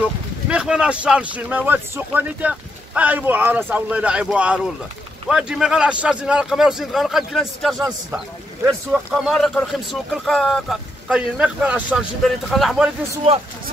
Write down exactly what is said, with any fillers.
مي خونا الشارجين ما واد السوق وانيتا عيبو عارس والله لا عيبو عار والله وادي مي غير الشارجين رقم وسين غير قد كنا ستة جان صداع غير السوق قمر رقم خمس سوق قاين مي خونا الشارجين بلي تخلع مواليد نسوا